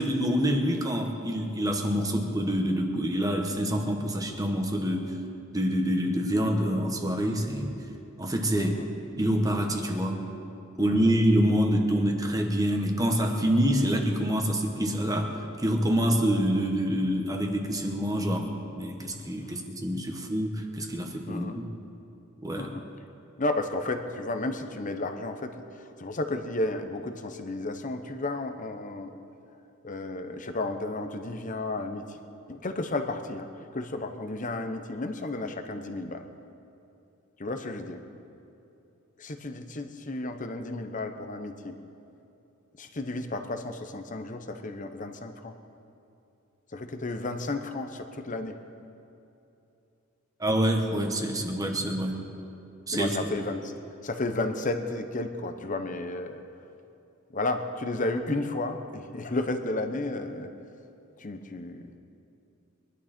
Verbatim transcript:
Au net, lui, quand il, il a son morceau de, de, de, de il a cinq cents francs pour s'acheter un morceau de, de, de, de, de viande en soirée, en fait, c'est, il est au paradis, tu vois. Pour lui, le monde tourne très bien, mais quand ça finit, c'est là qu'il commence à se c'est là qu'il recommence de, de, de, de, avec des questionnements, genre, mais qu'est-ce que qu'est-ce que c'est monsieur fou, qu'est-ce qu'il a fait pour nous? Ouais. Non, parce qu'en fait, tu vois, même si tu mets de l'argent, en fait, c'est pour ça que je dis qu'il y a beaucoup de sensibilisation. Tu vas, on, on, euh, je sais pas, on te, on te dit, viens à un meeting. Quel que soit le parti, hein, quel que soit le parti, on dit, viens à un meeting, même si on donne à chacun dix mille balles. Tu vois ce que je veux dire? Si tu dis, si, si on te donne dix mille balles pour un meeting, si tu divises par trois cent soixante-cinq jours, ça fait vingt-cinq francs. Ça fait que tu as eu vingt-cinq francs sur toute l'année. Ah ouais, ouais, c'est vrai, c'est vrai. Ça fait, vingt, ça fait vingt-sept et quelques, quoi, tu vois, mais euh, voilà, tu les as eu une fois, et, et le reste de l'année, euh, tu, tu,